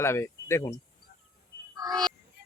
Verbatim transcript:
চালাবে দেখুন।